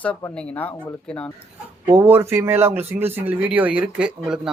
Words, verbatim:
WhatsApp பண்ணிங்கன்னா உங்களுக்கு நான் ஒவ்வொரு ஃபீமேலாக உங்களுக்கு சிங்கிள் சிங்கிள் வீடியோ இருக்குது உங்களுக்கு நான்